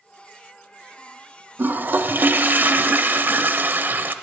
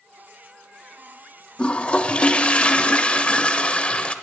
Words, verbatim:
(no speech)